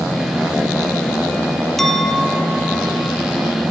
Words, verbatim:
(no speech)